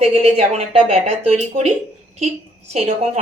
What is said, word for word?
গেলে যেমন একটা ব্যাটার তৈরি করি ঠিক সেই রকম